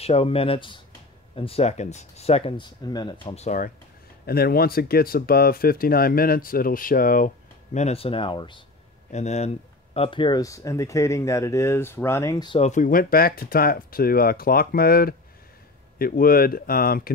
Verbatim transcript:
show minutes and seconds. Seconds and minutes, I'm sorry. And then once it gets above fifty-nine minutes, it'll show minutes and hours. And then up here is indicating that it is running. So if we went back to time to uh, clock mode, it would um,